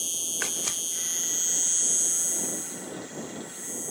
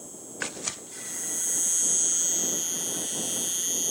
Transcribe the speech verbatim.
(no speech)